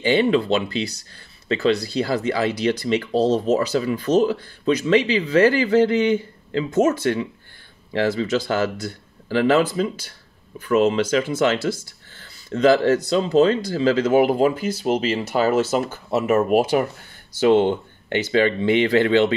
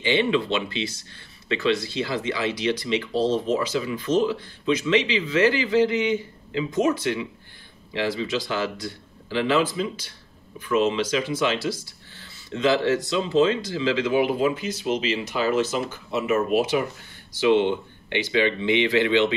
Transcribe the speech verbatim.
end of One Piece, because he has the idea to make all of Water seven float, which might be very, very important, as we've just had an announcement from a certain scientist that at some point, maybe the world of One Piece will be entirely sunk underwater. So Iceberg may very well be